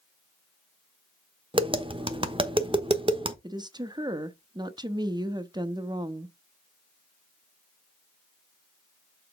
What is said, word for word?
It is to her, not to me, you have done the wrong.